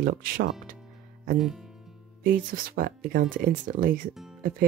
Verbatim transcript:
looked shocked, and beads of sweat began to instantly appear